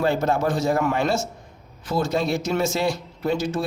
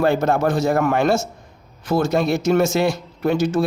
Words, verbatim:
Y बराबर हो जाएगा माइनस फोर, क्योंकि एटीन में से ट्वेंटी टू